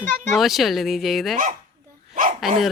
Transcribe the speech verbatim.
മോശമല്ലേ നീ ചെയ്തേ? അതിന്